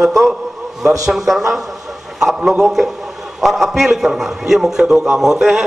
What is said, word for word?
तो दर्शन करना आप लोगों के और अपील करना, ये मुख्य दो काम होते हैं।